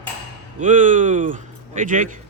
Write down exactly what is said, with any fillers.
Woo! Hey, Jake.